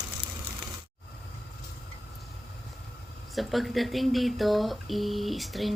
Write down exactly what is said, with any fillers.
Sa pagdating dito, i-strain